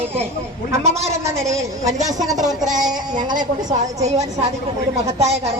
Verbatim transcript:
അമ്മമാരെന്ന നിലയിൽ വനിതാ സംഘ പ്രവർത്തകരായ ഞങ്ങളെ കൊണ്ട് ചെയ്യുവാൻ സാധിക്കുന്ന ഒരു മഹത്തായ കാര്യം